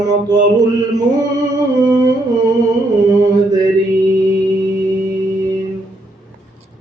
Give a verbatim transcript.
مطر المنذرين